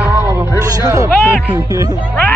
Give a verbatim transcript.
All of them. Here we go. Look!